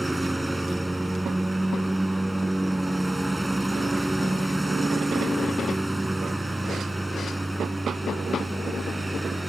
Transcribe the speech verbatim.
(no speech)